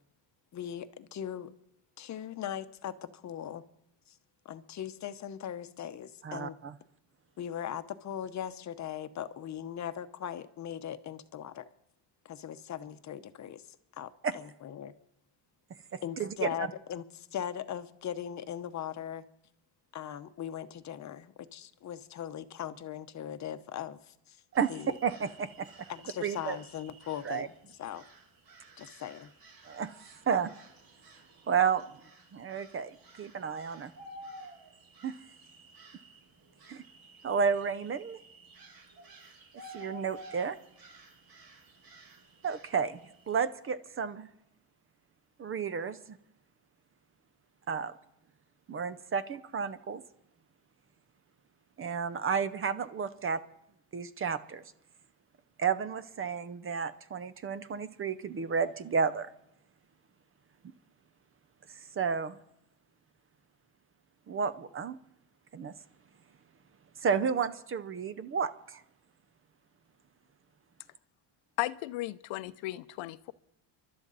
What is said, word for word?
We do two nights at the pool on Tuesdays and Thursdays. And Uh, we were at the pool yesterday, but we never quite made it into the water because it was seventy-three degrees out. And we were did you get instead, instead of getting in the water, um, we went to dinner, which was totally counterintuitive of the exercise and the pool thing. Right. So just saying. Well, okay. Keep an eye on her. Hello, Raymond. I see your note there. Okay, let's get some readers. Uh, we're in Second Chronicles, and I haven't looked at these chapters. Evan was saying that twenty-two and twenty-three could be read together. So, what, oh, goodness. So who wants to read what? I could read twenty-three and twenty-four.